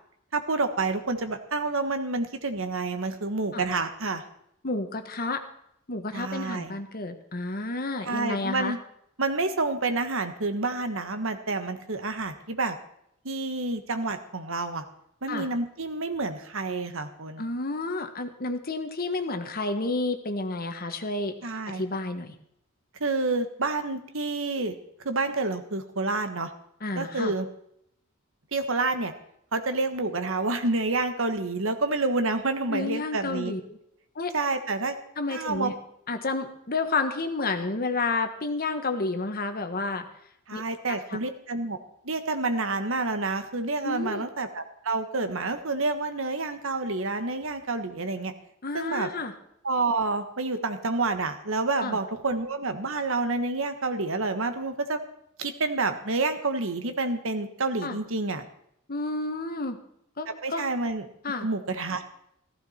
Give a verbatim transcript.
ถ้าพูดออกไปทุกคนจะแบบ "อ้าว แล้วมัน มันคิดถึงยังไง?" มันคือหมูค่กะ ระทะค่ะ หมูกระทะ หมูกระใชทะเป็นอาหาร่ บ้านเกิด อา ใช่ ยังไงอะคมัน ะ? มันไม่ทรงเป็นอาหารพื้นบ้านนะ มัน แต่มันคืออาหารที่แบบ ที่จังหวัดของเราอะ มันค่มีะ น้ำจิ้มไม่เหมือนใครค่ะคุณ อ๋อ อ น้ำจิ้มที่ไม่เหมือนใครนี่เป็นยังไงอะคะ? ช่วยใชอธิ่ บายหน่อย คือบ้านที่ คือบ้านเกิดเราคือโคราชเนาะ อา คก็คื่อ ะ ที่โคราชเนี่ย เขาจะเรียกหมูกระทะ ว่า เนื้อย่างเกาหลี เราก็ไม่รู้นะว่าทำไเมนื้อยเรีย่กางแบบนี้ เกาหลี เอ๊ะ ใช่ แต่ถ้า ทำไมถถ้าเอึางเมรีา ยก อาจจะด้วยความที่เหมือนเวลาปิ้งย่างเกาหลีมั้งคะ แบบว่าใช่ มีแต่การทเขาเรียกำ กันแบบ เรียกกันมานานมากแล้วนะ คือเรียกอกันมาืม ตั้งแต่แบบเราเกิดมา ก็คือเรียกว่าเนื้อย่างเกาหลี ร้านเนื้อย่างเกาหลี อะไรอย่างเงี้ย อา ซึ่งแบบค่ะ พอไปอยู่ต่างจังหวัดอะ แล้วแบบค่บอะ กทุกคนว่าแบบบ้านเรานะเนื้อย่างเกาหลีอร่อยมาก ทุกคนก็จะคิดเป็นแบบเนื้อย่างเกาหลีที่เป็น เป็นเกาหลีค่ะ จริง ๆ อะ อืม ก็ แต่ไม่ก็ ใช่ มัน คม่ันคือหมูะ กระทะ